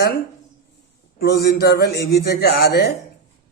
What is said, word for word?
close interval AB থেকে আর এ